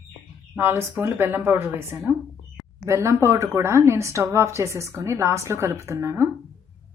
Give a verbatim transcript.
నాలుగు స్పూన్లు బెల్లం పౌడర్ వేసాను. బెల్లం పౌడర్ కూడా నేను స్టవ్ ఆఫ్ చేసేసుకొని లాస్ట్లో కలుపుతున్నాను.